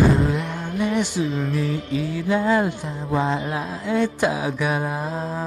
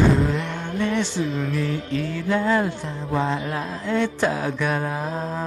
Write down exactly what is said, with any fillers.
ブレずにいられた笑えたから